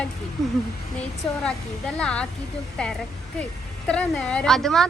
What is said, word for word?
നെയ്ച്ചോറാക്കി ഇതെല്ലാം ആക്കിയിട്ട് തിരക്ക് ഇത്ര നേരം അത്